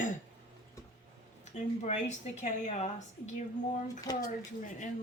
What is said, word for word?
Embrace the chaos. Give more encouragement and